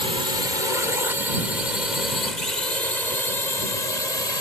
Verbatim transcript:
(no speech)